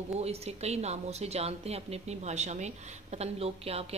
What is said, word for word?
वो इसे कई नामों से जानते हैं अपनी अपनी भाषा में, पता नहीं लोग क्या क्या